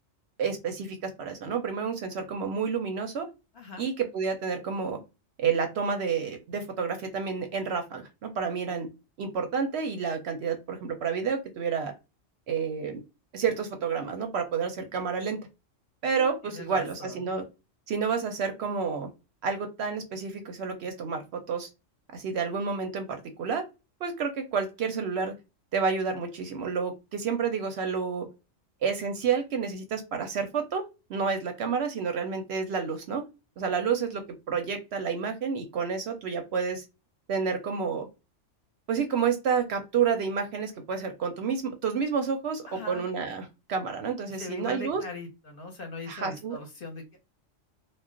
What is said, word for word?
específicas para eso, ¿no? Primero un sensor como muy luminoso Ajá. y que pudiera tener como, eh, la toma de de fotografía también en ráfaga, ¿no? Para mí eran importante y la cantidad, por ejemplo, para video que tuviera, eh, ciertos fotogramas, ¿no? Para poder hacer cámara lenta. Pero, pues Tienes igual, o sea, si razón. no si no vas a hacer como algo tan específico y solo quieres tomar fotos así de algún momento en particular, pues creo que cualquier celular te va a ayudar muchísimo. Lo que siempre digo, o sea, lo esencial que necesitas para hacer foto no es la cámara, sino realmente es la luz, ¿no? O sea, la luz es lo que proyecta la imagen y con eso tú ya puedes tener como, pues sí, como esta captura de imágenes que puede ser con tu mismo tus mismos ojos o con Ajá. una cámara, ¿no? Y Entonces, se ve si no hay igual de luz clarito, ¿no? O sea, no hay esa ajá, sí. distorsión de que